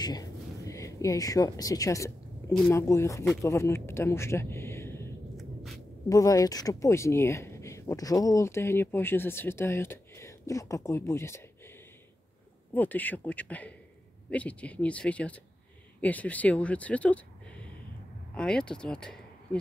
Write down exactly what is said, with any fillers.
Я еще сейчас не могу их выковырнуть, потому что бывает, что поздние. Вот желтые они позже зацветают. Вдруг какой будет. Вот еще кучка. Видите, не цветет. Если все уже цветут, а этот вот